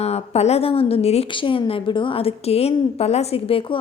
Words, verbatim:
ಫಲದ ಒಂದು ನಿರೀಕ್ಷೆಯನ್ನು ಬಿಡು, ಅದಕ್ಕೇನು ಫಲ ಸಿಗಬೇಕು